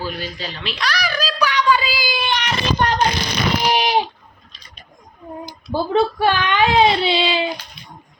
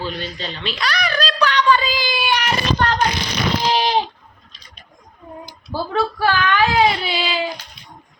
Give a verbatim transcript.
बोलवेल त्याला मी. अरे बाबा रे, अरे बाबा रे बबडू, काय आहे रे?